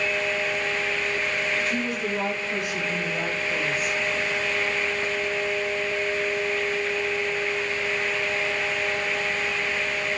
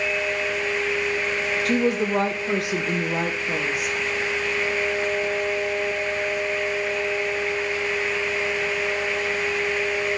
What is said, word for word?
She was the right person in the right place.